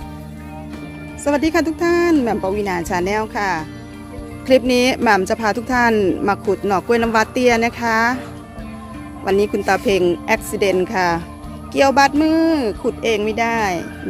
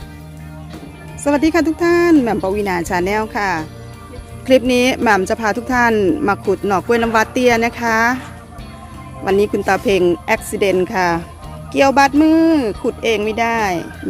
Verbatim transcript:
สวัสดีค่ะทุกท่านแหม่มปวีณาชาแนลค่ะคลิปนี้แหม่มจะพาทุกท่านมาขุดหน่อกล้วยน้ำว้าเตี้ยนะคะวันนี้คุณตาเพ็งอุบัติเหตุค่ะเกี่ยวบาดมือขุดเองไม่ได้